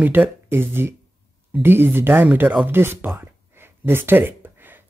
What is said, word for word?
meter is the D is the diameter of this bar, this stirrup.